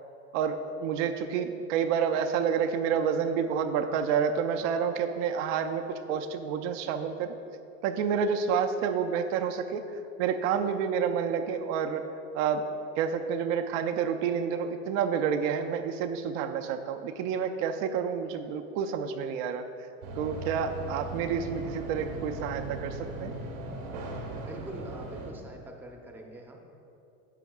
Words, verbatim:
और मुझे चूँकि कई बार अब ऐसा लग रहा है कि मेरा वज़न भी बहुत बढ़ता जा रहा है, तो मैं चाह रहा हूँ कि अपने आहार में कुछ पौष्टिक भोजन शामिल करूँ, ताकि मेरा जो स्वास्थ्य है वो बेहतर हो सके, मेरे काम में भी मेरा मन लगे और अ, कह सकते हैं जो मेरे खाने का रूटीन इन दिनों इतना बिगड़ गया है, मैं इसे भी सुधारना चाहता हूँ। लेकिन ये मैं कैसे करूँ मुझे बिल्कुल समझ में नहीं आ रहा। तो क्या आप मेरी इसमें किसी तरह की कोई सहायता कर सकते हैं? बिल्कुल अ, बिल्कुल सहायता कर करेंगे हम।